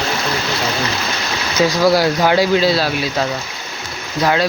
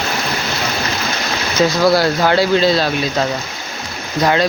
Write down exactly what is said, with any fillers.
तेच बघा झाडे बिडे लागलेत आता झाडे